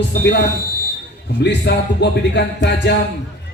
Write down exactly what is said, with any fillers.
sembilan kembali satu buah bidikan tajam